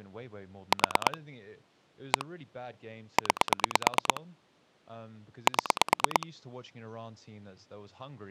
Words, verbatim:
way, way more than that. I don't think it, it was a really bad game to, to lose Alcyon, um, because it's, we're used to watching an Iran team that's, that was hungry.